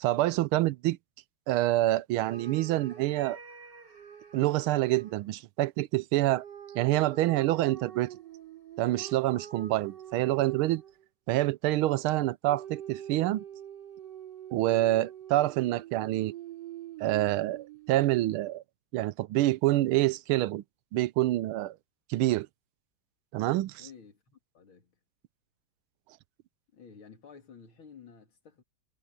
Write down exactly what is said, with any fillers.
فبايثون كمان بتديك آه يعني ميزه ان هي لغه سهله جدا، مش محتاج تكتب فيها. يعني هي مبدئيا هي لغه انتربريتد، تمام، مش لغه مش كومبايلد، فهي لغه انتربريتد، فهي بالتالي لغه سهله انك تعرف تكتب فيها، وتعرف انك يعني آه تعمل آه، يعني تطبيق يكون ايه سكيلبل، تطبيق يكون آه كبير. تمام. اي فهمت عليك. اي يعني بايثون الحين تستخدم